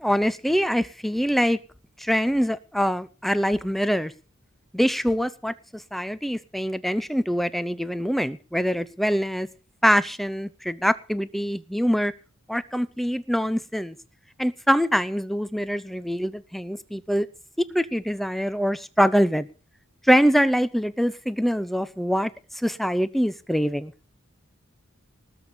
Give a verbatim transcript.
Honestly, I feel like trends uh, are like mirrors. They show us what society is paying attention to at any given moment, whether it's wellness, fashion, productivity, humor, or complete nonsense. And sometimes those mirrors reveal the things people secretly desire or struggle with. Trends are like little signals of what society is craving.